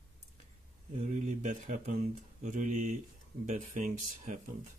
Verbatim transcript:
really bad happened, really bad things happened.